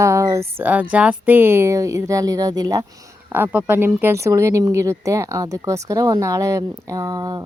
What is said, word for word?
ಜಾಸ್ತಿ ಇದರಲ್ಲಿರೋದಿಲ್ಲ. ಪಾಪ ನಿಮ್ಮ ಕೆಲಸಗಳಿಗೆ ನಿಮಗಿರುತ್ತೆ, ಅದಕ್ಕೋಸ್ಕರ ಒಂದು ನಾಳೆ